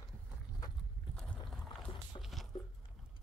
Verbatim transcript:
(no speech)